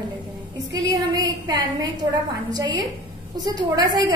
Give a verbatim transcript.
लेते हैं। इसके लिए हमें एक पैन में थोड़ा पानी चाहिए, उसे थोड़ा सा ही